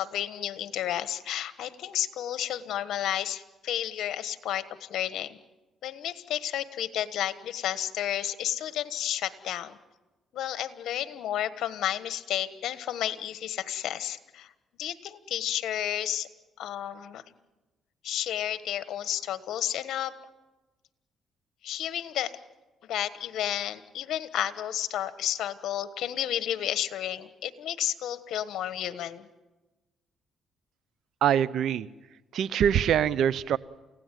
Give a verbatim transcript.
discovering new interests. I think schools should normalize failure as part of learning. When mistakes are treated like disasters, students shut down. Well, I've learned more from my mistake than from my easy success. Do you think teachers um, share their own struggles enough? Hearing that that even even adults stu- struggle can be really reassuring. It makes school feel more human. I agree. Teachers sharing their stories